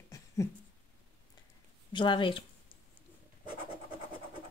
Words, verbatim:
Vamos lá ver.